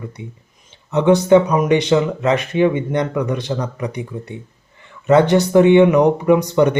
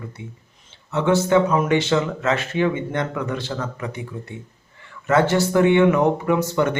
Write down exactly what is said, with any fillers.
Agastya foundation राष्ट्रीय विज्ञान प्रदर्शनात प्रतिकृती. राज्यस्तरीय नवोपक्रम स्पर्धेत